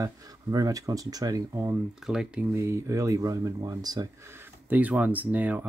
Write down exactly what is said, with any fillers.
I'm very much concentrating on collecting the early Roman ones. So these ones now